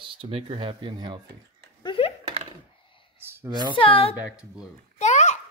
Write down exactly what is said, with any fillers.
To make her happy and healthy. Mm-hmm. So that'll so turn it back to blue. That